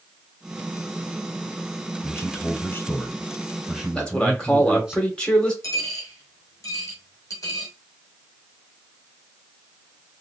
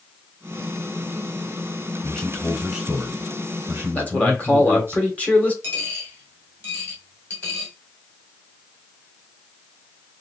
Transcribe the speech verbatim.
And she told her story. She That's what I'd call a pretty cheerless...